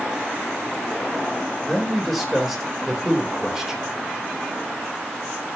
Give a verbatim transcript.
Then we discussed the food question.